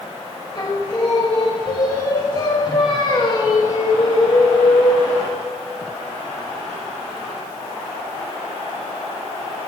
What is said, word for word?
(no speech)